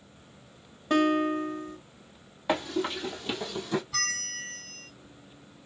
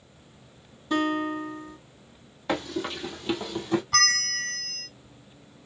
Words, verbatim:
(no speech)